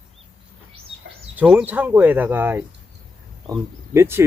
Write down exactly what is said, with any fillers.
좋은 창고에다가 음, 며칠